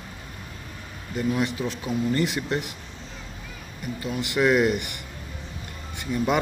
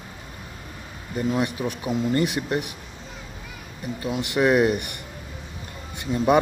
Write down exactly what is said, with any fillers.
de nuestros comunícipes. Entonces, sin embargo,